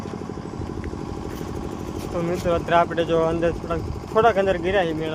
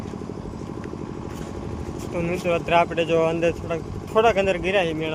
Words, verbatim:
તો મિત્રો અત્યારે આપણે જો અંદર થોડાક થોડાક અંદર ગિર્યા છે મેળા